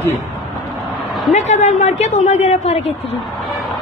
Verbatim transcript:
Ne kadar market ona göre para getireyim.